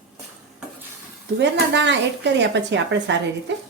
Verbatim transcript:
તુવેરના દાણા એડ કર્યા પછી આપણે સારી રીતે